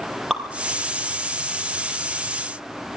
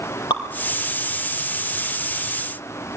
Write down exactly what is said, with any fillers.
(no speech)